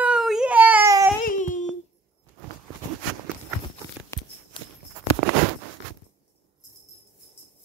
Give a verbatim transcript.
Yay!